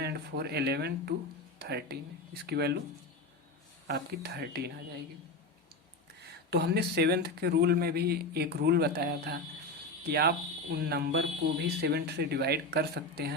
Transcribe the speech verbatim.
And four eleven to thirteen, इसकी value आपकी thirteen आ जाएगी। तो हमने सेवेंथ के रूल में भी एक रूल बताया था कि आप उन नंबर को भी सेवेंथ से डिवाइड कर सकते हैं